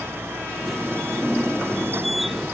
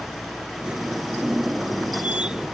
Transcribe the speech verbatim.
(no speech)